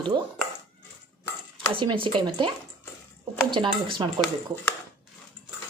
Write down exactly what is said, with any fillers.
ಅದು ಹಸಿಮೆಣಸಿಕಾಯಿ ಮತ್ತು ಉಪ್ಪನ್ನು ಚೆನ್ನಾಗಿ ಮಿಕ್ಸ್ ಮಾಡ್ಕೊಳ್ಬೇಕು.